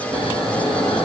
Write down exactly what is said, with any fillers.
(no speech)